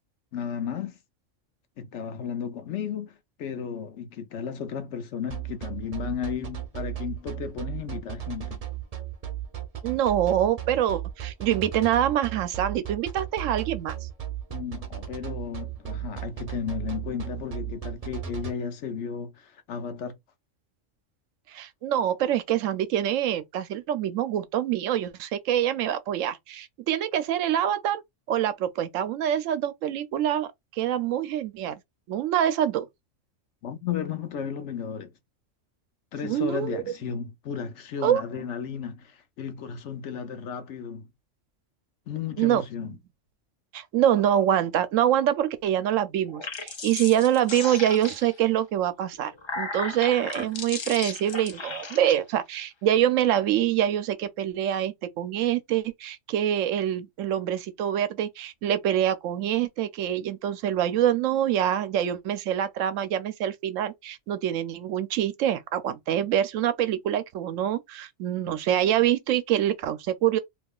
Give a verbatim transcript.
nada más, estabas hablando conmigo, pero ¿y qué tal las otras personas que también van a ir? ¿Para quién po- te pones a invitar gente? No, pero yo invité nada más a Sandy. Tú invitaste a alguien más. No, pero ajá, hay que tenerla en cuenta porque qué tal que ella ya se vio Avatar. No, pero es que Sandy tiene casi los mismos gustos míos. Yo sé que ella me va a apoyar. Tiene que ser el Avatar o la propuesta. Una de esas dos películas queda muy genial. Una de esas dos. Vamos a vernos otra vez Los Vengadores. Tres horas de No, acción, pura acción, adrenalina, el corazón te late rápido, mucha no, emoción. no, no aguanta. No aguanta porque ya no las vimos. Y si ya no las vimos, ya yo sé qué es lo que va a pasar. Entonces es muy predecible y no, ve, o sea, ya yo me la vi, ya yo sé que pelea este con este, que el, el hombrecito verde le pelea con este, que ella entonces lo ayuda. No, ya, ya yo me sé la trama, ya me sé el final, no tiene ningún chiste. Aguante verse una película que uno no se haya visto y que le cause curiosidad.